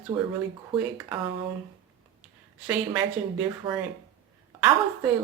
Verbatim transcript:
to it really quick. Um, shade matching different, I would say